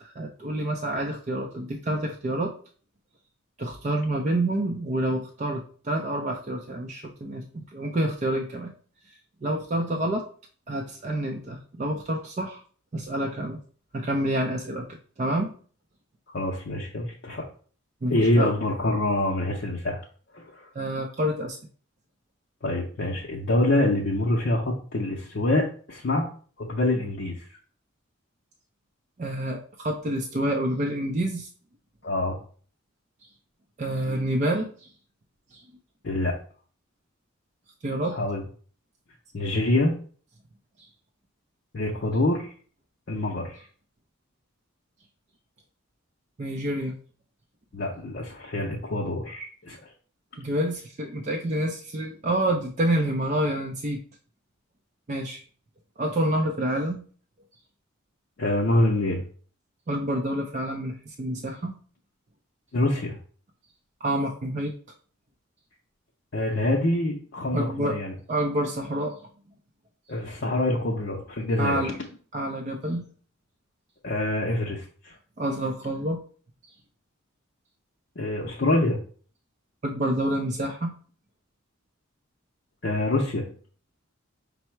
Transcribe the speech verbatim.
هتقول لي مثلا عايز اختيارات، اديك تلات اختيارات تختار ما بينهم، ولو اخترت تلات او اربع اختيارات يعني مش شرط الناس، ممكن ممكن اختيارين كمان. لو اخترت غلط هتسألني انت، لو اخترت صح هسألك انا، هكمل يعني اسئلة كده. تمام؟ خلاص ماشي كده اتفقنا. ايه هي اكبر قارة من حيث المساحة؟ آه قارة اسيا. طيب ماشي، الدولة اللي بيمر فيها خط الاستواء اسمها وجبال الانديز. آه خط الاستواء وجبال الانديز. اه آه نيبال. لا. اختيارات. حاول. نيجيريا، الاكوادور، المجر. نيجيريا. لا للأسف هي الإكوادور. اسأل. جبال سلسلة، متأكد إن هي سلسلة اه دي التانية الهيمالايا، أنا نسيت. ماشي. أطول نهر في العالم. آه نهر النيل. أكبر دولة في العالم من حيث المساحة. روسيا. أعمق محيط. آه الهادي خمر أكبر يعني. أكبر صحراء. الصحراء الكبرى في الجزائر. أعلى أعلى جبل. آه إيفرست. أصغر قارة. آه أستراليا. أكبر دولة مساحة. آه روسيا.